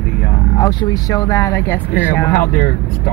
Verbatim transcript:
The, um, oh, should we show that? I guess we yeah, shall. Well, how they're starting.